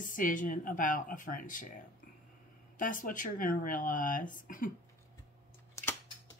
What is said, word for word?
decision about a friendship. That's what you're going to realize.